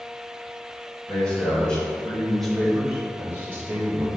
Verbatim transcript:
They established three newspapers and sixteen books.